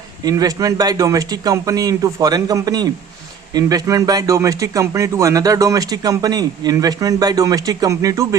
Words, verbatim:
investment by domestic company into foreign company, investment by domestic company to another domestic company, investment by domestic company to